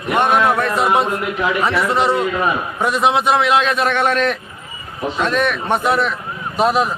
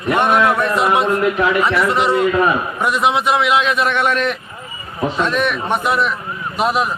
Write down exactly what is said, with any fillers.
అందిస్తున్నారు. ప్రతి సంవత్సరం ఇలాగే జరగాలని అదే మస్తాన్ దాదా